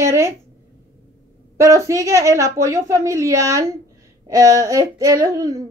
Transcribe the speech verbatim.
pero sigue el apoyo familiar. Uh, él es un